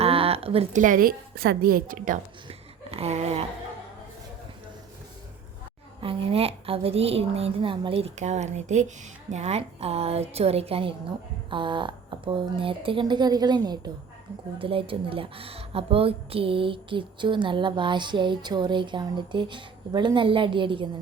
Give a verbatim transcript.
വൃത്തിയിലവർ സദ്യ വെച്ചു കേട്ടോ. അങ്ങനെ അവർ ഇരുന്നതിൻ്റെ നമ്മൾ ഇരിക്കാൻ പറഞ്ഞിട്ട് ഞാൻ ചോറിക്കാനിരുന്നു. അപ്പോൾ നേരത്തെ കണ്ട കറികൾ തന്നെ കേട്ടോ, കൂടുതലായിട്ടൊന്നുമില്ല. അപ്പോൾ കിച്ചു നല്ല വാശിയായി ചോറ് കഴിക്കാൻ വേണ്ടിയിട്ട് ഇവൾ നല്ല അടി അടിക്കുന്നുണ്ട്.